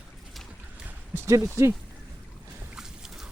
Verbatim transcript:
S G, S G.